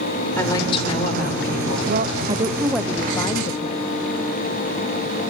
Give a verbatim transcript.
I like to know about people. Well, I don't know whether you find it.